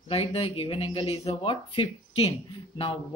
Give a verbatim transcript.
Right, the given angle is a what? fifteen. Now